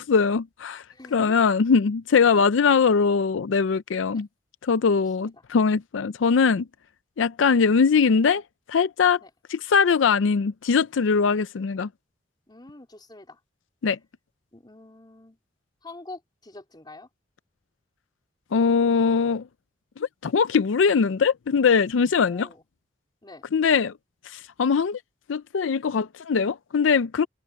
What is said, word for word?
어요. 그러면 제가 마지막으로 내볼게요. 저도 정했어요. 저는 약간 이제 음식인데 살짝 네. 식사류가 아닌 디저트류로 하겠습니다. 음, 좋습니다. 네. 음, 한국 디저트인가요? 어, 정확히 모르겠는데? 근데 잠시만요. 오, 네. 근데 아마 한국 디저트일 것 같은데요? 근데 그렇게